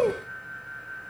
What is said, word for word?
(no speech)